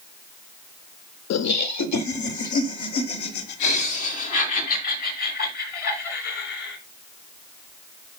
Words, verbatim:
(no speech)